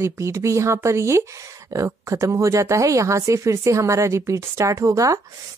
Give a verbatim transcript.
Repeat भी यहाँ पर ये खत्म हो जाता है। यहाँ से फिर से हमारा रिपीट स्टार्ट होगा।